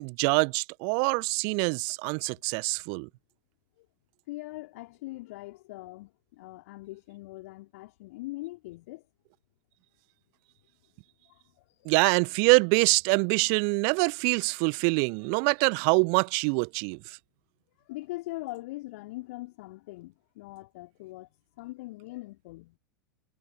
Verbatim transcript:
judged, or seen as unsuccessful. Fear actually drives uh, uh, ambition more than passion in many cases. Yeah, and fear based ambition never feels fulfilling, no matter how much you achieve. Because you're always running from something, not uh, towards something meaningful.